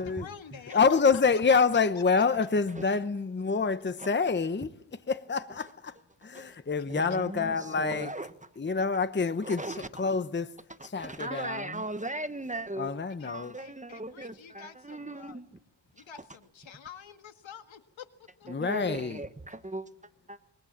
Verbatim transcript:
I was gonna say, yeah, I was like, well, if there's nothing more to say, if y'all don't got like, you know, I can, we can close this chapter down. All right, on that note. On that note. Wait, you got some, uh, you got some chimes or something? Right.